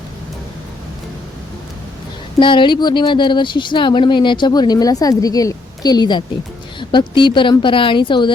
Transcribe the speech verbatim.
नारळी पौर्णिमा दरवर्षी श्रावण महिन्याच्या पौर्णिमेला साजरी केली केली जाते. भक्ती, परंपरा आणि सौंदर्य